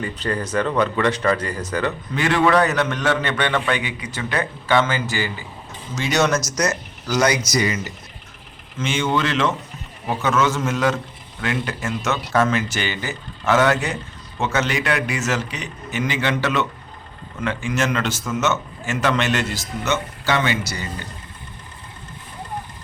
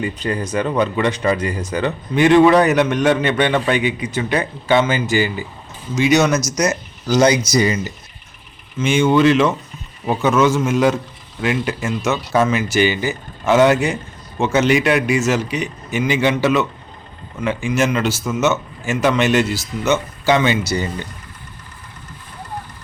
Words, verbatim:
Lift చేసేసారు, work కూడా start చేసేసారు. మీరు కూడా ఇలా మిల్లర్ని ఎప్పుడైనా పైకి ఎక్కించుంటే కామెంట్ చేయండి. వీడియో నచ్చితే లైక్ చేయండి. మీ ఊరిలో ఒకరోజు మిల్లర్ రెంట్ ఎంతో కామెంట్ చేయండి. అలాగే ఒక లీటర్ డీజిల్కి ఎన్ని గంటలు ఇంజన్ నడుస్తుందో, ఎంత మైలేజ్ ఇస్తుందో కామెంట్ చేయండి.